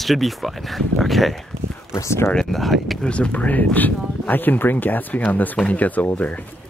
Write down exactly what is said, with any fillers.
Should be fun. Okay, we're starting the hike. There's a bridge. I can bring Gatsby on this when he gets older.